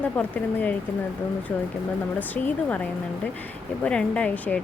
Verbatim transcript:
എന്താ പുറത്തിരുന്ന് കഴിക്കുന്നതെന്ന് ചോദിക്കുമ്പോൾ നമ്മുടെ ശ്രീത് പറയുന്നുണ്ട്, ഇപ്പോൾ രണ്ടാഴ്ചയായിട്ട്